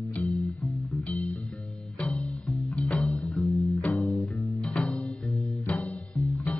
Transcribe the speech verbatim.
(no speech)